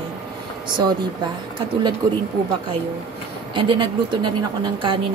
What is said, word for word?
So, diba? Katulad ko rin po ba kayo? And then, nagluto na rin ako ng kanin